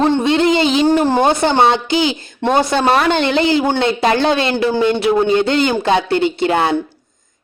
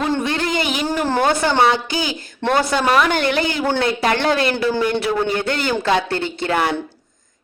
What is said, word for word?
உன் விதியை இன்னும் மோசமாக்கி மோசமான நிலையில் உன்னை தள்ள வேண்டும் என்று உன் எதிரியும் காத்திருக்கிறான்.